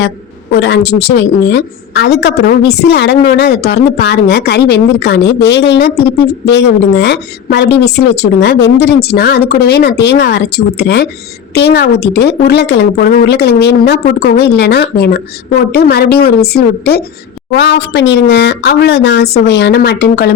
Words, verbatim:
ஒரு அஞ்சு நிமிஷம் வைங்க. அதுக்கப்புறம் விசில் அடங்கினோன்னா அதை திறந்து பாருங்க கறி வெந்திருக்கான்னு. வேகலைன்னா திருப்பி வேக விடுங்க, மறுபடியும் விசில் வச்சு விடுங்க. வெந்துருந்துச்சுன்னா அது கூடவே நான் தேங்காய் அரைச்சி ஊற்றுறேன். தேங்காய் ஊற்றிட்டு உருளைக்கிழங்கு போடுங்க. உருளைக்கிழங்கு வேணும்னா போட்டுக்கோங்க, இல்லைன்னா வேணாம். போட்டு மறுபடியும் ஒரு விசில் விட்டு ஆஃப் பண்ணிடுங்க. அவ்வளோதான் சுவையான மட்டன் குழம்பு.